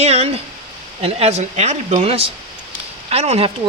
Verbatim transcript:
And, and as an added bonus, I don't have to worry